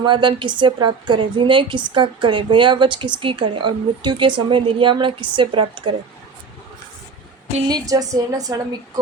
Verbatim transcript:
समाधान किससे प्राप्त करें, विनय किसका करे, भयावच किसकी करे और मृत्यु के समय निर्यामणा किससे प्राप्त करे। पिल्ली ज सेन सणमिक्को